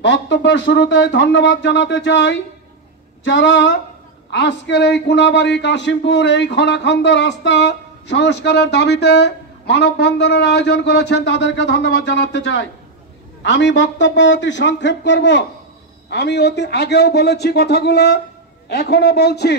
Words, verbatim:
বক্তব্যের শুরুতে ধন্যবাদ জানাতে চাই যারা আজকের এই কোনাবাড়ি কাশিমপুর এই ঘনাখন্দ রাস্তা সংস্কারের দাবিতে মানববন্ধনের আয়োজন করেছেন, তাদেরকে ধন্যবাদ জানাতে চাই। আমি বক্তব্য অতি সংক্ষেপ করব। আমি অতি আগেও বলেছি কথাগুলো, এখনো বলছি।